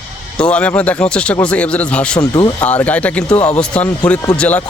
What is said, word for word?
তো আমি আপনাদের দেখানোর চেষ্টা করছি এফজেডএস ভার্সন টু। আর গাড়িটা কিন্তু অবস্থান ফরিদপুর জেলা